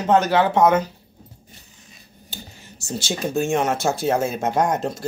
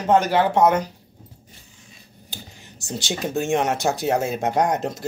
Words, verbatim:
Probably got a powder. Some chicken bouillon. I'll talk to y'all later. Bye-bye. Don't forget.